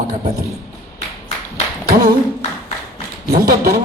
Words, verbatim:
మాట్లాడలేదు. కానీ ఎంత దుర్